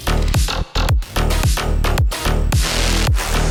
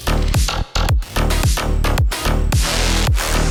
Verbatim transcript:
(no speech)